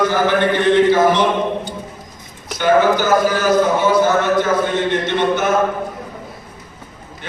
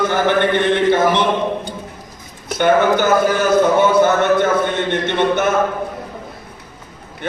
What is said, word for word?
साहेबांनी केलेली कामं, साहेबांचा असलेला स्वभाव, साहेबांची असलेली नीतिमत्ता